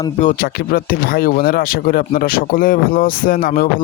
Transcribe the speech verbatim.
প্রিয় চাকরিপ্রার্থী ভাই ও বোনেরা, আশা করি আপনারা সকলে ভালো আছেন, আমিও ভালো